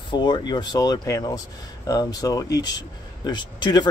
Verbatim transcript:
for your solar panels. Um, so each, there's two different